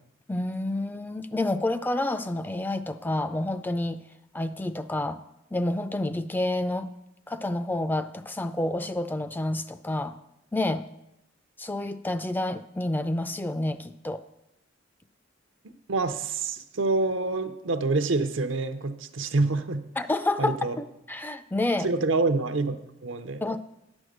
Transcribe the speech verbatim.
うーん、でもこれからその エーアイ とか、もう本当に アイティー とか、でも本当に理系の方の方がたくさんこうお仕事のチャンスとか、ね、そういった時代になりますよね、きっと。まあ、そうだと嬉しいですよね。こっちとしても割と仕ね事が多いのはいいことだと思うんで。